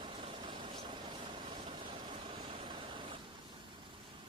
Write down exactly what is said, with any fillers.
(no speech)